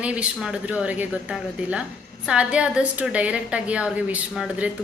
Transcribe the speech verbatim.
Wish ಮಾಡಿದ್ರು ಅವರಿಗೆ ಗೊತ್ತಾಗೋದಿಲ್ಲ. ಸಾಧ್ಯ ಆದಷ್ಟು ಡೈರೆಕ್ಟ್ ಆಗಿ ಅವ್ರಿಗೆ ವಿಶ್ ಮಾಡಿದ್ರೆ